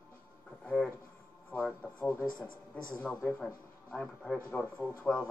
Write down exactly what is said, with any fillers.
prepared for the full distance. This is no different. I am prepared to go the full twelve